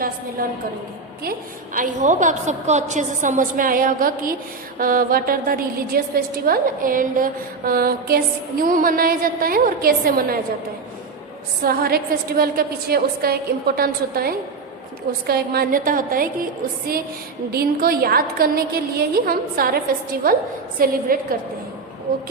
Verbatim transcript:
Class में learn करेंगे। Okay, I hope आप सबको अच्छे से समझ में आया होगा कि what are the religious festival and कैसे क्यों मनाया जाता है और कैसे मनाया जाता है। हर एक फेस्टिवल के पीछे उसका एक इम्पोर्टेंस होता है, उसका एक मान्यता होता है कि उसी दिन को याद करने के लिए ही हम सारे फेस्टिवल सेलिब्रेट करते हैं। ओके।